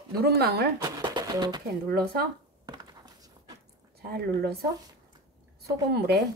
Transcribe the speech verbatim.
누름망을 이렇게 눌러서 잘 눌러서 소금물에